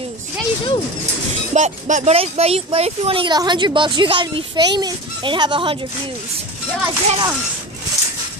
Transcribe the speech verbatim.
Yeah, you do. But but but if, but, you, but if you want to get a hundred bucks, you got to be famous and have a hundred views. Yeah, get them.